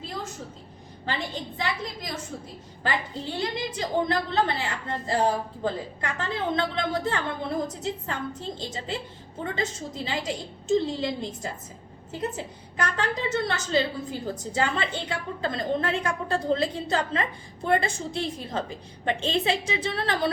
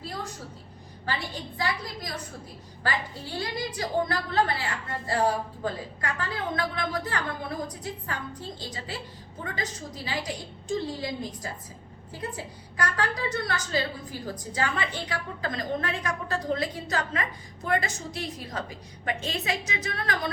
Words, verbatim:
Pure সুতি, মানে exactly pure সুতি। বাট লিলেনের যে ওড়নাগুলো মানে আপনার কি বলে কাতানের ওড়নাগুলোর মধ্যে আমার মনে হচ্ছে যে সামথিং এটাতে পুরোটা সুতি না, এটা একটু লিলেন মিক্সড আছে, ঠিক আছে। কাতানটার জন্য আসলে এরকম ফিল হচ্ছে যে আমার এই কাপড়টা মানে ওড়নার এই কাপড়টা ধরলে কিন্তু আপনার পুরোটা সুতিই ফিল হবে, বাট এই সাইডটার জন্য না